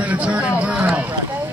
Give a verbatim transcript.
Turn and burn.